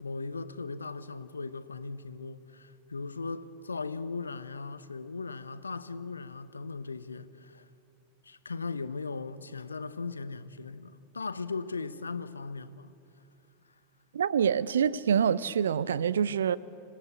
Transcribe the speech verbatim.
某一个特别大的项目做一个环境评估，比如说噪音污染呀、水污染呀、大气污染啊等等这些，看看有没有潜在的风险点之类的，大致就这三个方面吧。那也其实挺有趣的，我感觉就是